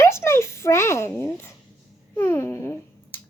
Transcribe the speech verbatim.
Where's my friend? Hmm.